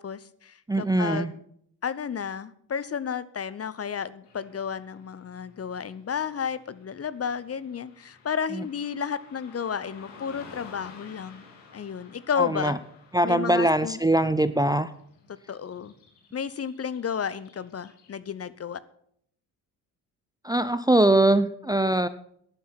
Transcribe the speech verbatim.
Tapos kapag Mm. ano na, personal time na kaya paggawa ng mga gawaing bahay, paglalaba, ganyan. Para Hmm. hindi lahat ng gawain mo puro trabaho lang, ayun. Ikaw Tama, ba, para may mga sim balanse lang, 'di ba? Totoo. May simpleng gawain ka ba na ginagawa? Ah, ako, ah